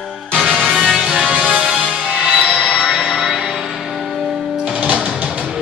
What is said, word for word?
(no speech)